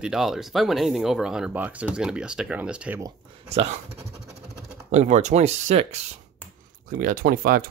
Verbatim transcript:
fifty dollars. If I win anything over a hundred bucks, there's going to be a sticker on this table. So, looking for a twenty-six. We got twenty-five,